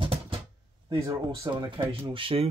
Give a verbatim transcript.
These are also an occasional shoe.